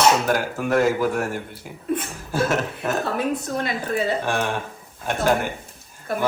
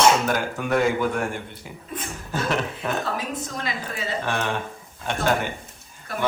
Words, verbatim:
తొందరగా తొందరగా అయిపోతుంది అని చెప్పేసి అట్లానే